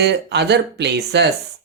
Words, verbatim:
other places.